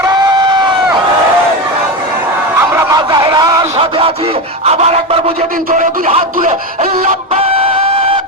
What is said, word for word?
আমরা মাজাহেরার সাথে আছি। আবার একবার বুঝিয়ে দিন, জোরে দুই হাত তুলে।